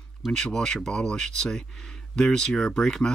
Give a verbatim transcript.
windshield washer bottle, I should say. There's your brake master.